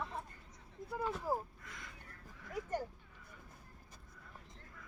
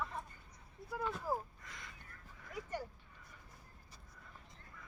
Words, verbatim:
কি করে উঠবো? এই চল